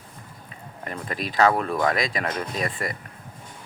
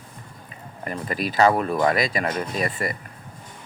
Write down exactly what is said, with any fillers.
အဲဒါမှတတိထားဖို့လိုပါတယ်ကျွန်တော်တို့လျှက်ဆက်